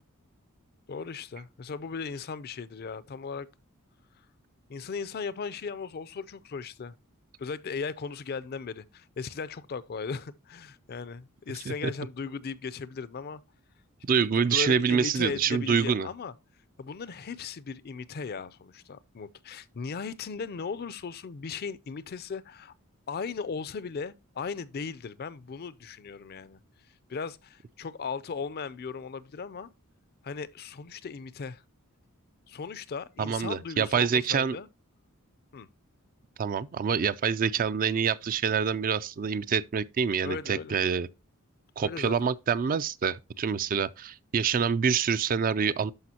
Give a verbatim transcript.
Doğru işte. Mesela bu bile insan bir şeydir ya. Tam olarak insan insan yapan şey ama o soru çok zor işte. Özellikle A I konusu geldiğinden beri. Eskiden çok daha kolaydı. Yani eskiden gerçekten duygu deyip geçebilirdin ama şimdi Duyguyu duyguları düşünebilmesi imite diyordu. Şimdi duygu edebileceğin ne? ama bunların hepsi bir imite ya sonuçta Umut. Nihayetinde ne olursa olsun bir şeyin imitesi aynı olsa bile aynı değildir. Ben bunu düşünüyorum yani. Biraz çok altı olmayan bir yorum olabilir ama hani sonuçta imite. Sonuçta Tamam da insan duygusu yapay zekan olmasaydı. Hı, tamam ama yapay zekanın da en iyi yaptığı şeylerden biri aslında imite etmek değil mi? Yani öyle tek öyle. e, Öyle zaten. kopyalamak denmez de atıyorum mesela yaşanan bir sürü senaryoyu alıp